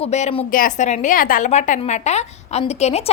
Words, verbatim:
కుబేర ముగ్గు వేస్తారండి, అది అలవాటు అనమాట. అందుకని